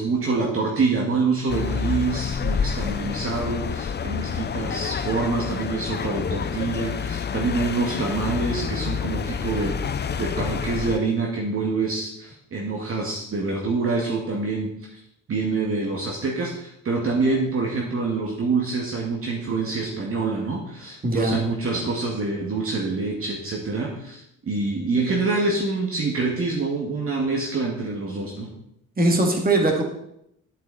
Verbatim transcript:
mucho la tortilla, ¿no? El uso de maíz descaramelizado en distintas formas, también hay sopa de tortilla, también hay unos tamales que son como tipo de, de panqués de harina que envuelves en hojas de verdura, eso también viene de los aztecas, pero también, por ejemplo, en los dulces hay mucha influencia española, ¿no? Ya. Hay muchas cosas de dulce de leche, etcétera, y, y en general es un sincretismo, una mezcla entre los dos, ¿no? Eso siempre la